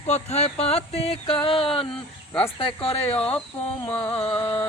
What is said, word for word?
কথায় পাতে কান, রাস্তায় করে অপমান।